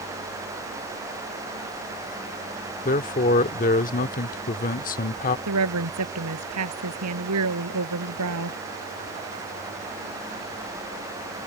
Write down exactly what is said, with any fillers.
Therefore, there is nothing to prevent some power. The Reverend Septimus passed his hand wearily over his brow.